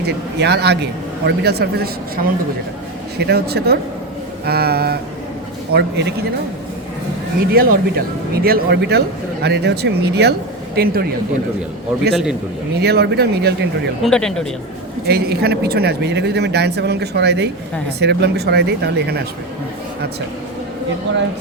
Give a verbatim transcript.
যে ইয়ার আগে অরবিটাল সারফেসের সামান্তরিক যেটা সেটা হচ্ছে তোর এটা কি যেন মিডিয়াল অরবিটাল মিডিয়াল অরবিটাল আর এটা হচ্ছে medial টেন্টোরিয়াল টেন্টোরিয়াল orbital টেন্টোরিয়াল medial orbital medial টেন্টোরিয়াল কোনটা টেন্টোরিয়াল এই এখানে পিছনে আসবে এটাকে যদি আমি ডাইনসেফালনকে সরাই দেই সেরেব্রামকে সরাই দেই তাহলে এখানে আসবে আচ্ছা এরপর